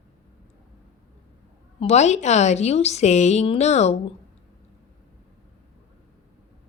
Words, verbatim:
Why are you saying now?